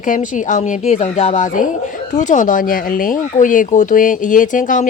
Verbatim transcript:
ခဲမရှိအောင်မြင်ပြည့်စုံကြပါစေထူးချွန်သောဉာဏ်အလင်းကိုရီကိုသွင်းအရေးချင်းကောင်း